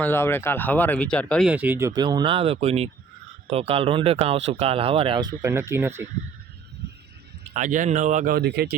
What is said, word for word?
આપણે કાલ સવારે વિચાર કરીએ છીએ, જો ભેહું ના આવે કોઈની તો કાલ રોંઢે કાં આવશું, કાલ સવારે આવશું, કંઈ નક્કી નથી. આજે નવ વાગ્યા સુધી ખેંચી